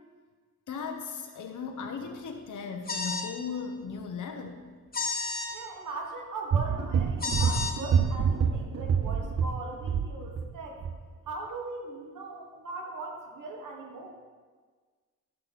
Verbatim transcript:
That's, you know, identity theft on a whole new level. You know, imagine a world where you can't trust anything like voice call, videos, text. How do we know that what's real anymore?